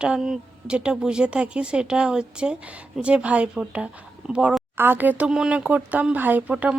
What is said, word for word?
অনুষ্ঠান যেটা বুঝে থাকি সেটা হচ্ছে যে ভাইফোঁটা। বড় আগে তো মনে করতাম ভাইফোঁটা